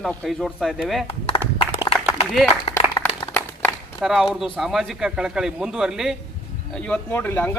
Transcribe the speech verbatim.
ನಾವು ಕೈ ಜೋಡಿಸ್ತಾ ಇದ್ದೇವೆ. ಇದೇ ಥರ ಅವ್ರದ್ದು ಸಾಮಾಜಿಕ ಕಳಕಳಿ ಮುಂದುವರಲಿ. ಇವತ್ತು ನೋಡ್ರಿ ಅಂಗ